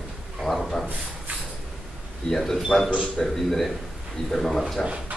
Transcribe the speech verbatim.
a la ropa, i a tots vosaltres per vindre i per no marxar.